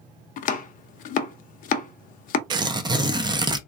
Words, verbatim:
(no speech)